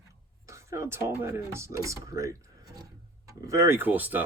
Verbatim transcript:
Look how tall that is. That's great. Very cool stuff.